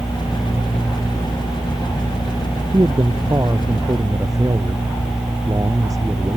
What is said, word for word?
He had been far from quoting it a failure, long as he had waited.